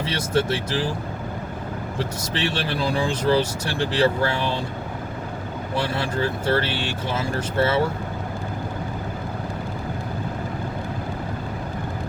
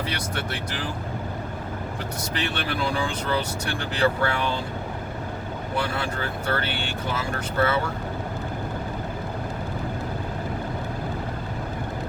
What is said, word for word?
obvious that they do, but the speed limit on those roads tend to be around one hundred thirty kilometers per hour.